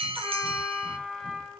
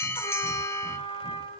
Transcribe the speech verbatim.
(no speech)